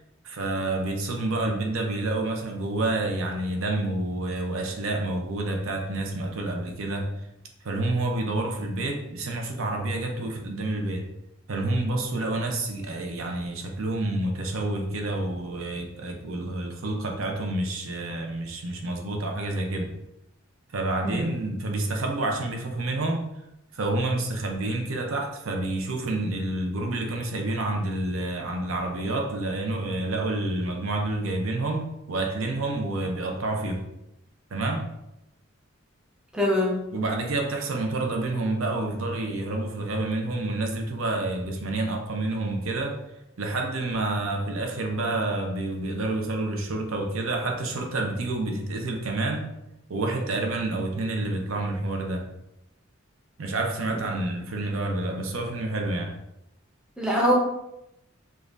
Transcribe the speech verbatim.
فبيتصدموا بقى البيت ده، بيلاقوا مثلا جواه يعني دم و- وأشلاء موجودة بتاعت ناس مقتولة قبل كده. فالهم هو بيدوروا في البيت، بيسمعوا صوت عربية جت وقفت قدام البيت. فالهم بصوا لقوا ناس يعني شكلهم متشوه كده، و- والخلقة بتاعتهم مش مش مش مظبوطة أو حاجة زي كده. مم. فبعدين فبيستخبوا عشان بيخافوا منهم. فهم مستخبيين كده تحت، فبيشوف ان الجروب اللي كانوا سايبينه عند ال- عند العربيات، لانه لقوا المجموعه دول جايبينهم وقاتلينهم وبيقطعوا فيهم. تمام. تمام. وبعد كده بتحصل مطاردة بينهم بقى، ويفضلوا يهربوا في الغابة منهم، والناس دي بتبقى جسمانيا أقوى منهم وكده. لحد ما في الآخر بقى بي- بيقدروا يوصلوا للشرطة وكده. حتى الشرطة بتيجي وبتتقتل كمان، وواحد تقريبا أو اتنين اللي بيطلعوا من الحوار ده. مش عارف سمعت عن الفيلم ده ولا لأ، بس هو فيلم حلو يعني. لا، هو